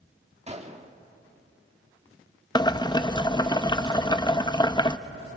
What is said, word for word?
(no speech)